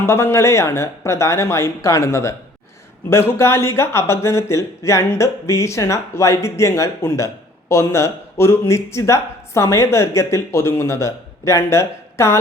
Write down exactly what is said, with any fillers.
സംഭവങ്ങളെയാണ് പ്രധാനമായും കാണുന്നത്. ബഹുകാലിക അപഗ്രഥനത്തിൽ രണ്ട് വീക്ഷണ വൈവിധ്യങ്ങൾ ഉണ്ട്. ഒന്ന്, ഒരു നിശ്ചിത സമയദൈർഘ്യത്തിൽ ഒതുങ്ങുന്നത്. രണ്ട്,